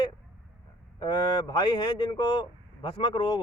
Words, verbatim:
भाई हैं जिनको भस्मक रोग